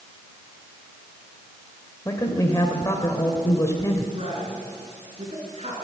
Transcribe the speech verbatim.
Why couldn't we have a proper old English sentence?